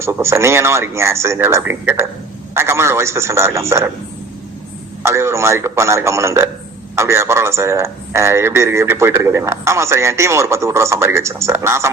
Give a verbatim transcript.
Super sir. நீங்க என்னவா இருக்கீங்க ஆக்சஸ் இந்தியாவில் அப்படின்னு கேட்டார். நான் கம்பெனியோட வைஸ் பிரசிடண்டா இருக்கேன் சார். அப்படியே ஒரு மாதிரி பண்ணாரு கம்பெனி இருந்தார். அப்படியே பரவாயில்ல சார், எப்படி இருக்கு எப்படி போயிட்டு இருக்கு அப்படின்னா, ஆமா சார் என் டீம் ஒரு பத்து கோடி ரூபா சம்பாதிக்க வச்சிருக்கேன் சார். நான்